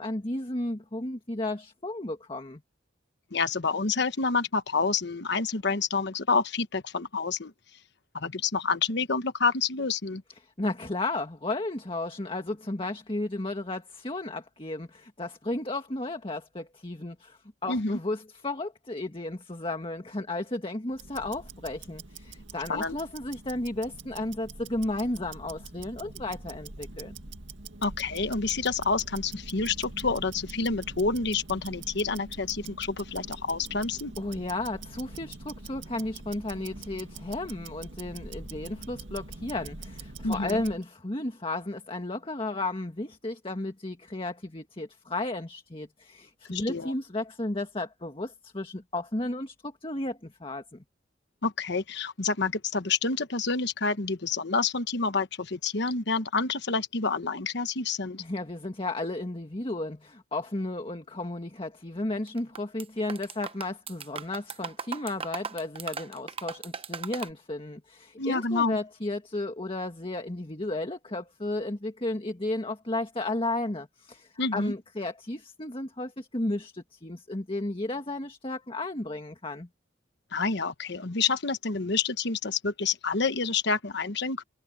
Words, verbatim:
an diesem Punkt wieder Schwung bekommen? Ja, also bei uns helfen da manchmal Pausen, Einzelbrainstormings oder auch Feedback von außen. Aber gibt es noch andere Wege, um Blockaden zu lösen? Na klar, Rollen tauschen, also zum Beispiel die Moderation abgeben. Das bringt oft neue Perspektiven. Auch Mhm, bewusst verrückte Ideen zu sammeln, kann alte Denkmuster aufbrechen. Danach spannend. lassen sich dann die besten Ansätze gemeinsam auswählen und weiterentwickeln. Okay, und wie sieht das aus? Kann zu viel Struktur oder zu viele Methoden die Spontanität einer kreativen Gruppe vielleicht auch ausbremsen? Oh ja, zu viel Struktur kann die Spontanität hemmen und den Ideenfluss blockieren. Vor Mhm. allem in frühen Phasen ist ein lockerer Rahmen wichtig, damit die Kreativität frei entsteht. Viele Verstehe. Teams wechseln deshalb bewusst zwischen offenen und strukturierten Phasen. Okay. Und sag mal, gibt es da bestimmte Persönlichkeiten, die besonders von Teamarbeit profitieren, während andere vielleicht lieber allein kreativ sind? Ja, wir sind ja alle Individuen. Offene und kommunikative Menschen profitieren deshalb meist besonders von Teamarbeit, weil sie ja den Austausch inspirierend finden. Ja, genau. Introvertierte oder sehr individuelle Köpfe entwickeln Ideen oft leichter alleine. Mhm. Am kreativsten sind häufig gemischte Teams, in denen jeder seine Stärken einbringen kann. Ah ja, okay. Und wie schaffen das denn gemischte Teams, dass wirklich alle ihre Stärken einbringen können?